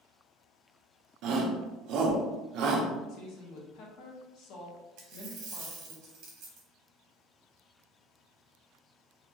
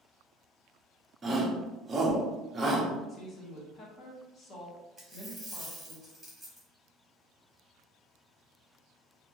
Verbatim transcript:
Season with pepper, salt, minced parsley,